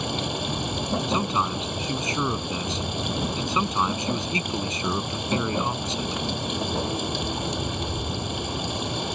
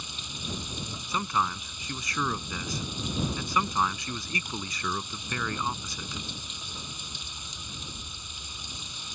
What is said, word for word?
Sometimes she was sure of this, and sometimes she was equally sure of the very opposite.